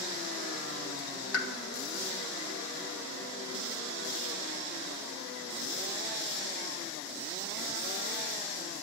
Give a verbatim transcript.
(no speech)